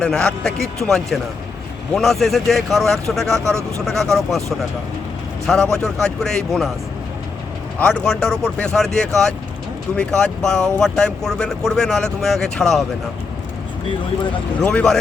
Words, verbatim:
না, একটা কিচ্ছু মানছে না। বোনাস এসেছে কারো একশো টাকা, কারো দুশো টাকা, কারো পাঁচশো টাকা। সারা বছর কাজ করে এই বোনাস। আট ঘন্টার ওপর প্রেসার দিয়ে কাজ, তুমি কাজ বা ওভার টাইম করবে করবে নাহলে তোমাকে ছাড়া হবে না। রবিবারে